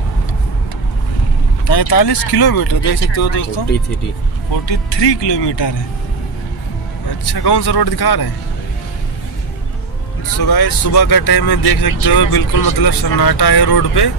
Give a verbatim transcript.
पैंतालीस किलोमीटर देख सकते हो दोस्तों, तैंतालीस किलोमीटर है। अच्छा कौन सा रोड दिखा रहे हैं? सो गाइस सुबह का टाइम है, देख सकते हो बिल्कुल मतलब सन्नाटा है रोड पे।